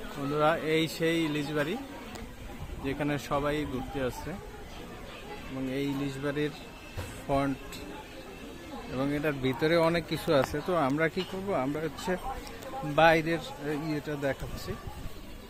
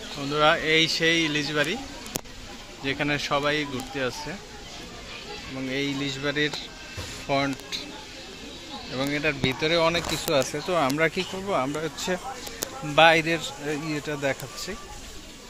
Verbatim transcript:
বন্ধুরা এই সেই ইলিশ বাড়ি যেখানে সবাই ঘুরতে আসছে এবং এই ইলিশ বাড়ির ফন্ট এবং এটার ভিতরে অনেক কিছু আছে। তো আমরা কি করব, আমরা হচ্ছে বাইরের ইয়েটা দেখাচ্ছি।